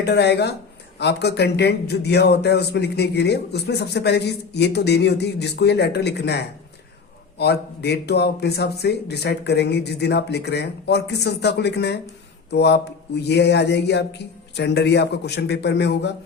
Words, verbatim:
आएगा आपका कंटेंट जो दिया होता है उसमें लिखने के लिए, उसमें सबसे पहले चीज ये तो देनी होती है जिसको ये लेटर लिखना है, और डेट तो आप अपने हिसाब से डिसाइड करेंगे जिस दिन आप लिख रहे हैं, और किस संस्था को लिखना है तो आप ये आ जाएगी आपकी स्टैंडर्ड, ये आपका क्वेश्चन पेपर में होगा।